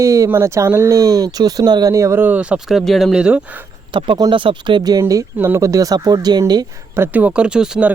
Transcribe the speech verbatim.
మన ఛానల్ని చూస్తున్నారు కానీ ఎవరు సబ్స్క్రైబ్ చేయడం లేదు. తప్పకుండా సబ్స్క్రైబ్ చేయండి, నన్ను కొద్దిగా సపోర్ట్ చేయండి. ప్రతి ఒక్కరు చూస్తున్నారు.